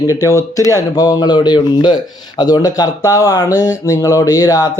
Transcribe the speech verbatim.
കിട്ടിയ ഒത്തിരി അനുഭവങ്ങൾ ഇവിടെയുണ്ട്. അതുകൊണ്ട് കർത്താവാണ് നിങ്ങളോട് ഈ രാത്രി